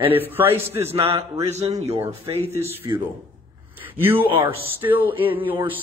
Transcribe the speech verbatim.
And if Christ is not risen, your faith is futile. You are still in your